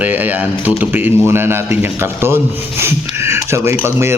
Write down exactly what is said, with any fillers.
Eh, ayan, tutupiin muna natin yung karton. Sabay pag may